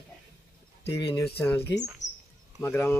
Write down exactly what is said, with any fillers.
TV news ఛానల్కి మా గ్రామం